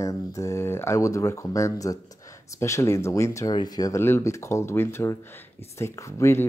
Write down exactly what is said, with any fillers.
And uh, I would recommend that, especially in the winter, if you have a little bit cold winter, it's take really